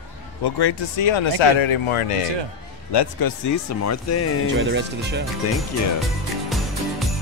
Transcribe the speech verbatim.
Well, great to see you on a Thank Saturday you. morning. You too. Let's go see some more things. Enjoy the rest of the show. Thank you.